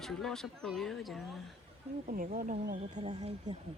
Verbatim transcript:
chú lo sắp rồi đó chứ. Cái này có đông là có thể là hay chưa?